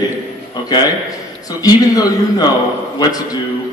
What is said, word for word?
Okay? So even though you know what to do,